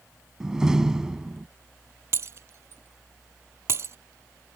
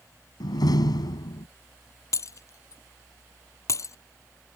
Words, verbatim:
(no speech)